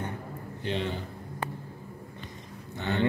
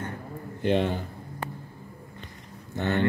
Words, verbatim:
Ya. Nah, ini